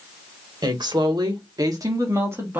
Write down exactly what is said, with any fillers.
Egg slowly, basting with melted butter.